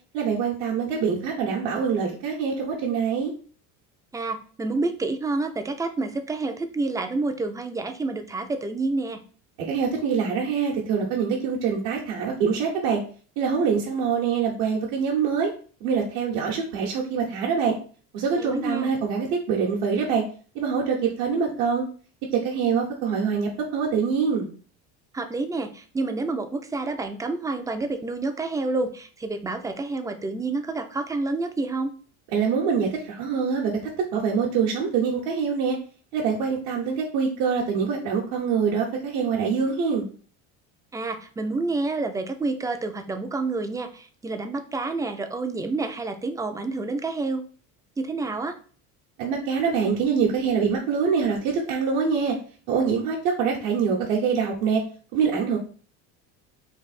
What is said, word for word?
là bạn quan tâm đến các biện pháp mà đảm bảo quyền lợi cho cá heo trong quá trình này. À, mình muốn biết kỹ hơn á, về các cách mà giúp cá heo thích nghi lại với môi trường hoang dã khi mà được thả về tự nhiên nè. Để cá heo thích nghi lại đó ha, thì thường là có những cái chương trình tái thả và kiểm soát đó bạn, như là huấn luyện săn mồi nè, làm quen với cái nhóm mới, cũng như là theo dõi sức khỏe sau khi mà thả đó bạn. Một số cái Được trung tâm ha. ha còn gắn cái thiết bị định vị đó bạn, để mà hỗ trợ kịp thời nếu mà cần, giúp cho cá heo á có cơ hội hòa nhập tốt hơn với tự nhiên. Hợp lý nè, nhưng mà nếu mà một quốc gia đó bạn cấm hoàn toàn cái việc nuôi nhốt cá heo luôn, thì việc bảo vệ cá heo ngoài tự nhiên á, có gặp khó khăn lớn nhất gì không? Bạn là muốn mình giải thích rõ hơn á về cái thách thức bảo vệ môi trường sống tự nhiên của cá heo nè, hay là bạn quan tâm đến các nguy cơ là từ những cái hoạt động của con người đối với cá heo ngoài đại dương hen? À, mình muốn nghe là về các nguy cơ từ hoạt động của con người nha, như là đánh bắt cá nè, rồi ô nhiễm nè, hay là tiếng ồn ảnh hưởng đến cá heo. Như thế nào á? Đánh bắt cá đó bạn khiến cho nhiều cá heo là bị mắc lưới này, hoặc là thiếu thức ăn luôn á nha. Còn ô nhiễm hóa chất và rác thải nhựa có thể gây độc nè, cũng như là ảnh hưởng